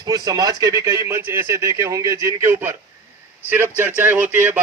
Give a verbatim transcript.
कुछ समाज के भी कई मंच ऐसे देखे होंगे जिनके ऊपर सिर्फ चर्चाएं होती है।